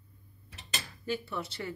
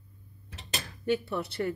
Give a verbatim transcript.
یک پارچه